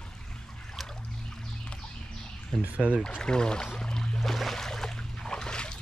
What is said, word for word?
and feathered coral.